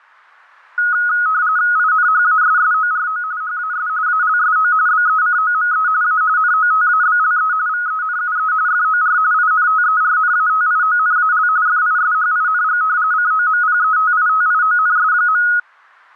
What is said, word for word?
(no speech)